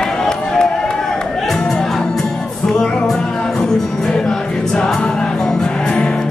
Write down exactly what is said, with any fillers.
For a while I couldn't play my guitar like a man.